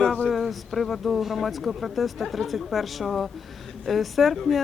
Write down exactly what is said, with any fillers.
З приводу громадського протесту тридцять першого серпня